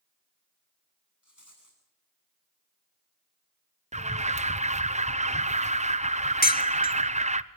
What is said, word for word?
(no speech)